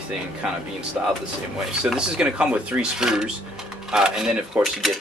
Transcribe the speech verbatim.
thing kind of being styled the same way. So this is going to come with three screws, uh, and then of course you get